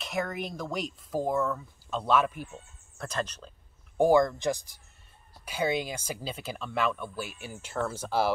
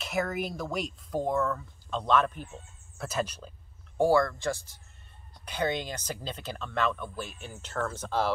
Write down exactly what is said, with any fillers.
carrying the weight for a lot of people, potentially. Or just carrying a significant amount of weight in terms of